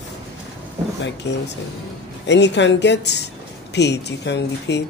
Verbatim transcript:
Like games, and, and you can get paid. You can be paid